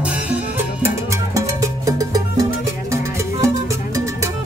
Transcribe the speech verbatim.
(no speech)